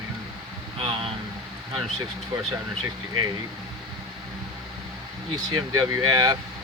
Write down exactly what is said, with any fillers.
um, one sixty-four, seven sixty-eight, E C M W F